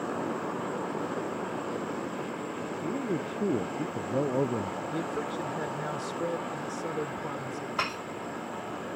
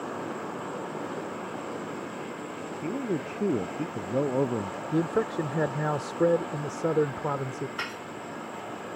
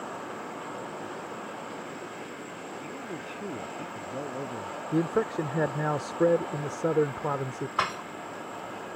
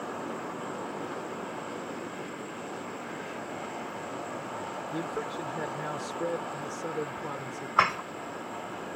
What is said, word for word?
The infection had now spread in the southern provinces.